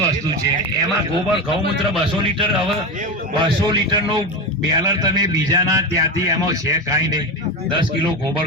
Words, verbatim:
વસ્તુ છે એમાં ગોબર ગૌમૂત્ર બસો લીટર હવે બસો લીટર નું બેલર તમે બીજાના ત્યાંથી એમાં છે કાંઈ નહીં દસ કિલો ગોબર